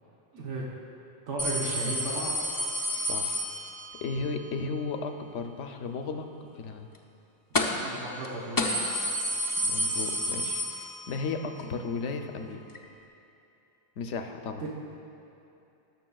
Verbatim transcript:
الطائر الشهيد طبعا. صح. ايه هو ايه هو اكبر بحر مغلق في العالم؟ بحر الغرب. مظبوط ماشي. ما هي اكبر ولاية في امريكا مساحة طبعا؟